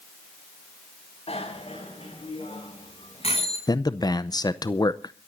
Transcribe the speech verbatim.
Then the band set to work.